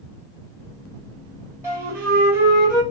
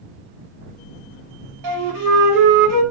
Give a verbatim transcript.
(no speech)